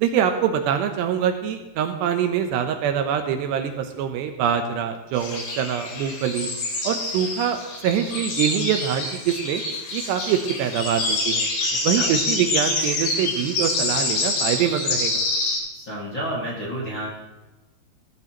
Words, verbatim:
देखिए, आपको बताना चाहूँगा कि कम पानी में ज़्यादा पैदावार देने वाली फसलों में बाजरा, जौ, चना, मूँगफली और सूखा सहनशील गेहूँ या धान की किस्में ये काफ़ी अच्छी पैदावार देती हैं। वहीं अच्छा। कृषि विज्ञान केंद्र से बीज और सलाह लेना फ़ायदेमंद रहेगा। समझा और मैं ज़रूर ध्यान